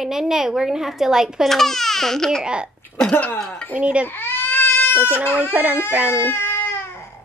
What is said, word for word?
No, no, we're going to have to, like, put them from here up. We need to, we can only put them from